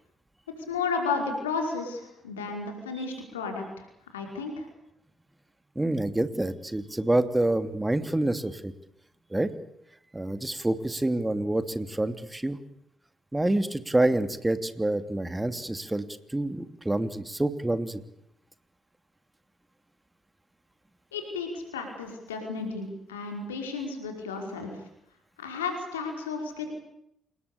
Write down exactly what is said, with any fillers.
It's more about the process than the finished product, I think. Mm, I get that. It's about the mindfulness of it, right? Uh, just focusing on what's in front of you. I used to try and sketch, but my hands just felt too clumsy, so clumsy. It takes practice, definitely, and patience with yourself. I have stacks of sketches